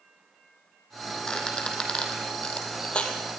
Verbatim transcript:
(no speech)